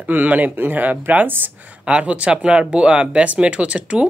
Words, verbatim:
মানে ব্রাঞ্চ, আর হচ্ছে আপনার বেসমেট হচ্ছে টু,